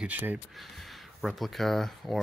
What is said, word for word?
shape replica or